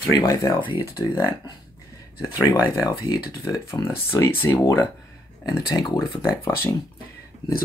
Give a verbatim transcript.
three-way valve here to do that. There's a three-way valve here to divert from the sea seawater and the tank water for back flushing.